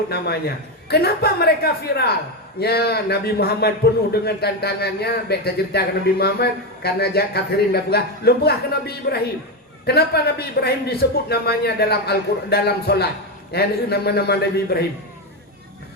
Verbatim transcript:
namanya. Kenapa mereka viral? Ya, Nabi Muhammad penuh dengan tantangannya. Baik cerita ke Nabi Muhammad karena kafirin dah pegah. Lupa ke Nabi Ibrahim. Kenapa Nabi Ibrahim disebut namanya dalam Al-Qur'an, dalam solat? Ya, nama-nama Nabi Ibrahim.